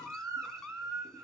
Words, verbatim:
(no speech)